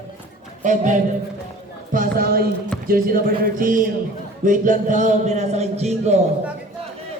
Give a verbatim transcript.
And then, pasakay, jersey number thirteen. Wait lang daw, binasa kay Jingo.